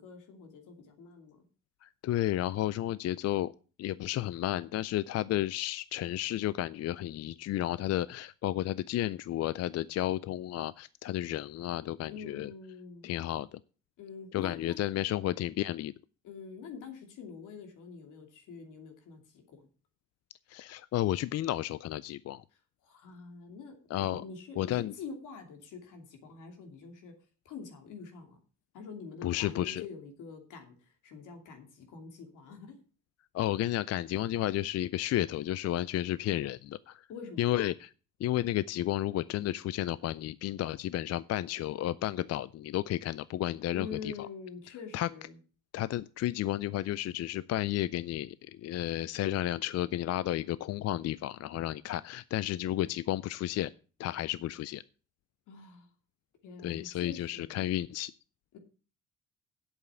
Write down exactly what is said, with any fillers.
哥生活节奏比较慢吗？对，然后生活节奏也不是很慢，但是它的市城市就感觉很宜居，然后它的包括它的建筑啊、它的交通啊、它的人啊，都感觉嗯挺好的，嗯，就感觉在那那边生活挺便利的。嗯，那你当时去挪威的时候，你有没有去？你有没有看到极光？呃，我去冰岛的时候看到极光，哇，那你呃，你是我在你是计划的去看极光，还是说你就是碰巧遇上了？还是说你们的不是不是，团里就有一个赶什么叫赶极光计划？哦，我跟你讲，赶极光计划就是一个噱头，就是完全是骗人的，为什么？因为因为那个极光如果真的出现的话，你冰岛基本上半球呃半个岛你都可以看到，不管你在任何地方。嗯，确它实，它的追极光计划就是只是半夜给你呃塞上一辆车，给你拉到一个空旷地方，然后让你看。但是如果极光不出现，它还是不出现。啊，天对，呐，所以就是确实，看运气。